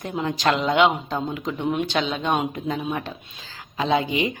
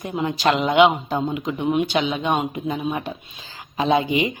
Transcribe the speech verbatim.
మనం చల్లగా ఉంటాం, మన కుటుంబం చల్లగా ఉంటుందన్నమాట. అలాగే